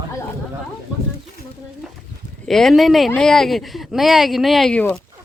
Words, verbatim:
ए नहीं नहीं नहीं आएगी नहीं आएगी नहीं आएगी वो।